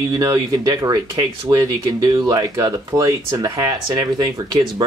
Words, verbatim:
You know, you can decorate cakes with. You can do like uh, the plates and the hats and everything for kids' birthdays.